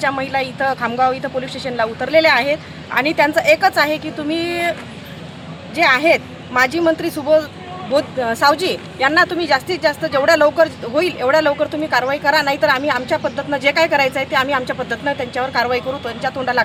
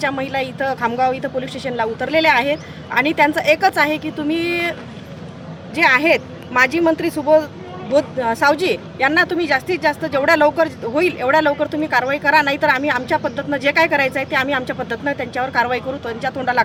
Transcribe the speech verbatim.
त्या महिला इथं खामगाव इथं पोलीस स्टेशनला उतरलेल्या आहेत आणि त्यांचं एकच आहे की तुम्ही जे आहेत माजी मंत्री सुबोध बोध सावजी यांना तुम्ही जास्तीत जास्त जेवढ्या लवकर होईल एवढ्या लवकर तुम्ही कारवाई करा, नाहीतर आम्ही आमच्या पद्धतीनं जे काय करायचं आहे ते आम्ही आमच्या पद्धतीनं त्यांच्यावर कारवाई करू, त्यांच्या तोंडाला